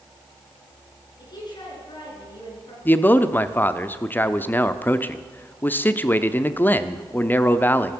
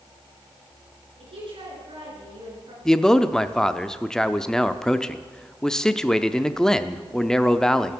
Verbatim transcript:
The abode of my fathers, which I was now approaching, was situated in a glen or narrow valley.